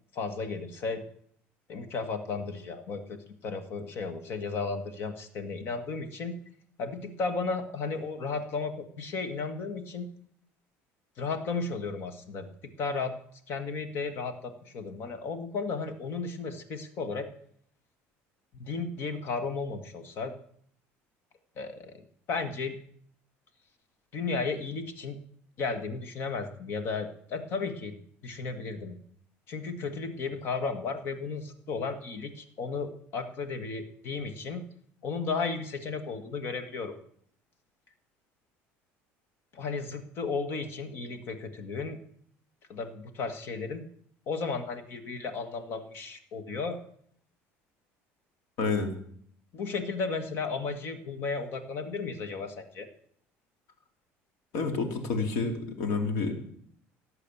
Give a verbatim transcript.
fazla gelirse e, mükafatlandıracağım. O kötülük tarafı şey olursa cezalandıracağım sistemine inandığım için ha, bir tık daha bana hani o rahatlama bir şeye inandığım için rahatlamış oluyorum aslında. Bir tık daha rahat, kendimi de rahatlatmış oluyorum. Hani, ama bu konuda hani onun dışında spesifik olarak din diye bir kavram olmamış olsa e, bence dünyaya iyilik için geldiğimi düşünemezdim. Ya da e, tabii ki düşünebilirdim. Çünkü kötülük diye bir kavram var ve bunun zıttı olan iyilik. Onu akledebildiğim için onun daha iyi bir seçenek olduğunu görebiliyorum. Hani zıttı olduğu için iyilik ve kötülüğün ya da bu tarz şeylerin o zaman hani birbiriyle anlamlanmış oluyor. Aynen. Bu şekilde mesela amacı bulmaya odaklanabilir miyiz acaba sence? Evet, o da tabii ki önemli bir